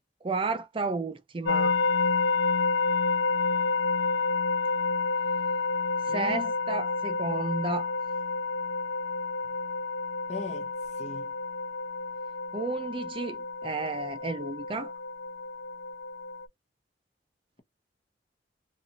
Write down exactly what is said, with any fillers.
Quarta ultima. Sesta seconda. Pezzi. Undici è, è l'unica.